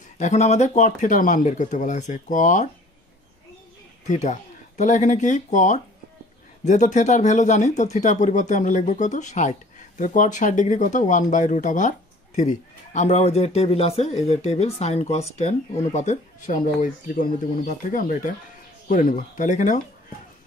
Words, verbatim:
এখন আমাদের কট থিটার মান বের করতে বলা হয়েছে, কট থিটা। তাহলে এখানে কি কট, যেহেতু থিটার ভ্যালু জানি তো থিটার পরিবর্তে আমরা লিখবো কত ষাট। তো কট ষাট ডিগ্রি কত one by root over three. আমরা ওই যে টেবিল আছে, এই যে টেবিল সাইন কস টেন অনুপাতের, সে আমরা ওই ত্রিকোণমিতিক অনুপাত থেকে আমরা এটা করে নেব। তাহলে এখানেও